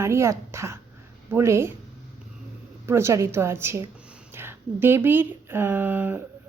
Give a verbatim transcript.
নারী আত্মা বলে প্রচারিত আছে। দেবীর